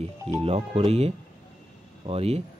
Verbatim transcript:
ये लॉक हो रही है और ये